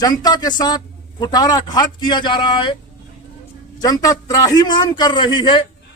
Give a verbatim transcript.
जनता के साथ कुटारा घात किया जा रहा है, जनता त्राहिमाम कर रही है।